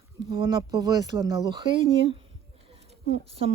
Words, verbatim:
Вона повисла на лохині. Ну, сама